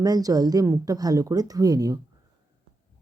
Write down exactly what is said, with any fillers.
Normal জল দিয়ে মুখটা ভালো করে ধুয়ে নিও।